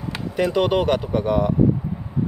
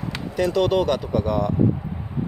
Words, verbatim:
店頭動画とかが